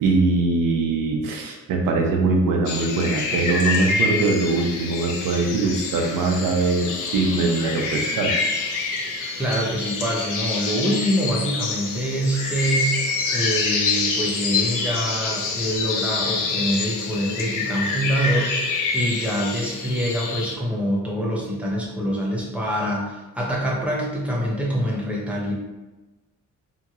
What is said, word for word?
y me parece muy buena, muy buena, pero no me acuerdo de lo último. ¿Me puedes ilustrar más a ver si me, me refrescas? Claro que sí, parce, no, lo último básicamente es que eh, pues Eren ya eh, logra obtener el poder del titán fundador y ya despliega pues como todos los titanes colosales para atacar prácticamente como en retali-